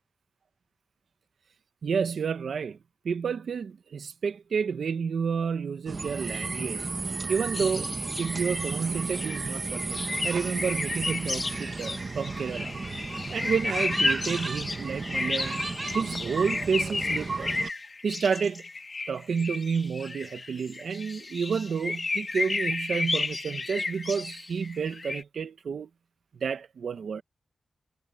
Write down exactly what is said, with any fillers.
Yes, you are right. People feel respected when you are uses their language, even though if your pronunciation is not perfect. I remember meeting a shopkeeper from Kerala, and when I greeted him like Malayalam, his whole face is lit up. He started talking to me more happily, and even though he gave me extra information just because he felt connected through that one word.